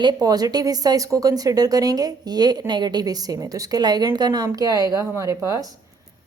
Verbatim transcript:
पहले पॉजिटिव हिस्सा इसको कंसिडर करेंगे, ये नेगेटिव हिस्से में, तो इसके लाइगेंड का नाम क्या आएगा हमारे पास